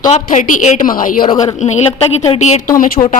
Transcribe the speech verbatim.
तो आप thirty eight मंगाइए। और अगर नहीं लगता कि थर्टी एट तो हमें छोटा